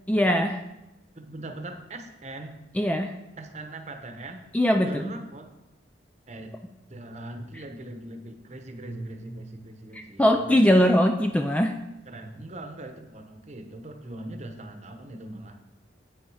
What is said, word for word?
Iya. Benar-benar S N. Iya. S N P T N. Iya betul. Eh, jalan gila gila gila gila crazy crazy crazy crazy crazy crazy. Hoki jalur hoki tuh mah. Keren. Enggak enggak itu bukan hoki, itu perjuangannya udah setengah tahun itu malah.